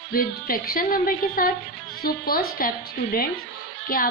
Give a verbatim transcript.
With fraction number के साथ। So first step students कि आप